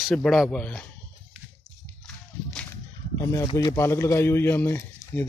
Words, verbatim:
से बड़ा हुआ है। हमने आपको ये पालक लगाई हुई है हमने, ये